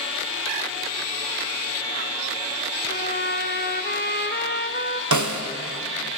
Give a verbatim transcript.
(no speech)